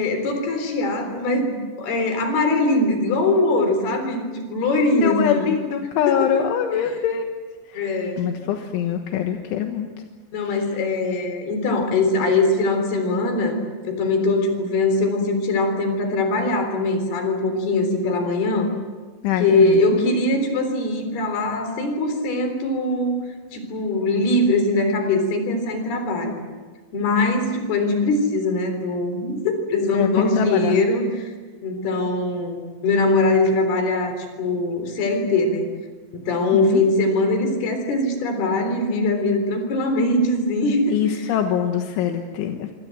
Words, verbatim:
É todo cacheado, mas é, amarelinho, igual o ouro, sabe? Tipo, loirinho. Não é lindo, cara. Oh, meu Deus. É. Muito fofinho, eu quero, eu quero muito. Não, mas é, então, esse, aí esse final de semana eu também tô, tipo, vendo se eu consigo tirar um tempo pra trabalhar também, sabe? Um pouquinho assim pela manhã. Ai, Porque eu queria, tipo assim, ir pra lá cem por cento tipo, livre, assim, da cabeça, sem pensar em trabalho. Mas, tipo, a gente precisa, né? Do, é, precisamos do tem que nosso trabalhar. dinheiro. Então, meu namorado ele trabalha, tipo, C L T, né? Então, fim de Uhum. semana ele esquece que existe trabalho e vive a vida tranquilamente, assim. Isso é o bom do C L T.